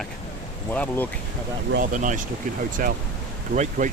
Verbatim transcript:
We'll have a look at that rather nice looking hotel. Great, great